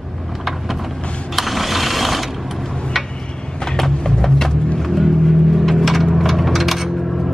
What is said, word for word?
(no speech)